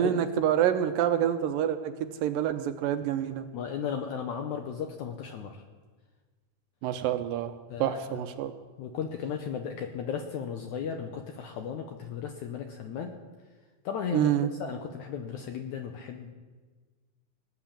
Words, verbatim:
انك تبقى قريب من الكعبة كده انت صغير اكيد سايبه لك ذكريات جميلة. ما ان انا انا معمر بالظبط تمنتاشر مره. ما شاء الله، تحفة ما شاء الله. وكنت كمان في مد... كانت مدرستي وانا صغير لما كنت في الحضانه كنت في مدرسه الملك سلمان. طبعا هي امم مدرسه انا كنت بحب المدرسه جدا وبحب